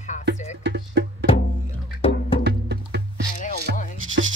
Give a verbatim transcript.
fantastic.